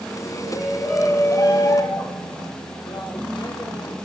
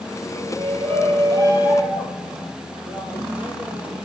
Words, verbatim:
(no speech)